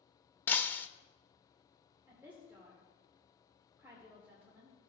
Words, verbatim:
At this door, cried the old gentleman.